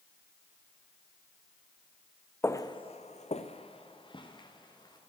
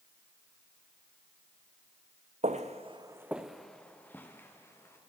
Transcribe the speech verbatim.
(no speech)